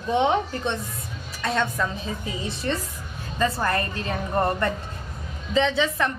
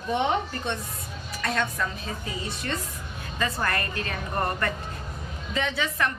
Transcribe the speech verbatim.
go because I have some healthy issues. That's why I didn't go. But there are just some